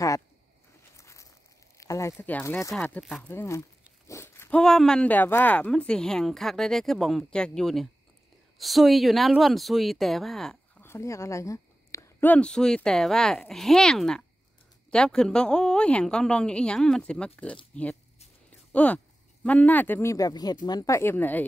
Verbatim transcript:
ขาดอะไรสักอย่างแร่ธาตุหรือเปล่าหรือยังไงเพราะว่ามันแบบว่ามันสิแห้งคักได้ได้คือบ่องแจกอยู่เนี่ยซุยอยู่นะล้วนซุยแต่ว่าเขาเรียกอะไรฮะล้วนซุยแต่ว่าแห้งน่ะจับขึ้นบางโอ้ยแห้งกองดองอยู่อีหยังมันสิมาเกิดเห็ดเออมันน่าจะมีแบบเห็ดเหมือนป้าเอ็มเนี่ย